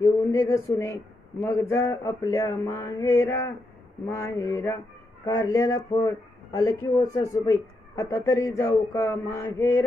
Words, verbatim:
येऊन दे ग सुने मग जा आपल्या माहेरा माहेरा. कारल्याला फळ आलं की हो सासूबाई, आता तरी जाऊ का माहेरा.